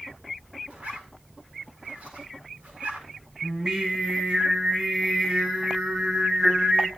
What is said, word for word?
Me.